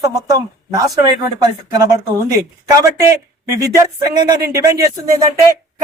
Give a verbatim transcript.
మొత్తం నాశనమైనటువంటి పరిస్థితి కనబడుతూ ఉంది. కాబట్టి మీ విద్యార్థి సంఘంగా నేను డిమాండ్ చేస్తుంది ఏంటంటే